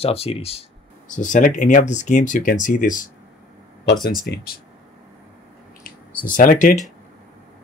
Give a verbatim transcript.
of series. So select any of these games, you can see this person's names. So select it.